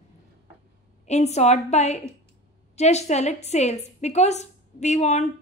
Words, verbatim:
In sort by, just select sales because we want